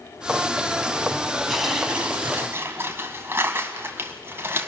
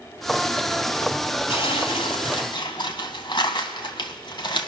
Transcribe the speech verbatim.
(no speech)